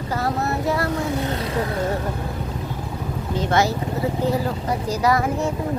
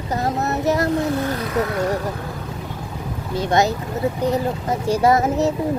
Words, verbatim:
कामाच्या मनी ग me by करते लोकांचे दाणे